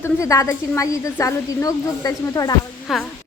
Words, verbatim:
तुमच्या दादाची माझी इथं चालू होती नोकझोक, त्याच्यामुळे थोडा आवाज. हा